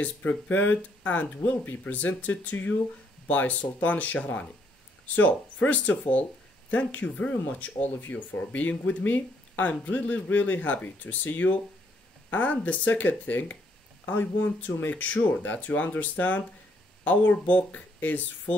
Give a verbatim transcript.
is prepared and will be presented to you by Sultan Shahrani. So first of all, thank you very much all of you for being with me. I'm really really happy to see you. And the second thing, I want to make sure that you understand our book is full